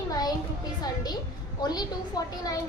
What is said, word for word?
nine rupees అండి, only two forty nine